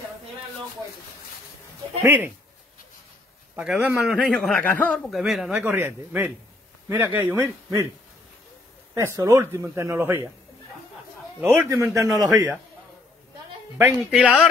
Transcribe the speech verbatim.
Miren, para que duerman los niños con la calor, porque mira, no hay corriente. Miren, mira aquello, miren, miren. Eso, lo último en tecnología. Lo último en tecnología. Ventilador.